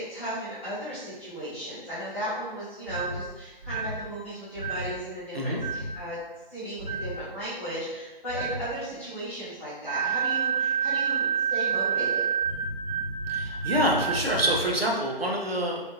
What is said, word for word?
tough in other situations. I know that one was, you know, just kind of at the movies with your buddies in a different Mhm. c uh, city with a different language, but in other situations like that, how do you how do you stay motivated? Yeah, for sure. So, for example, one of the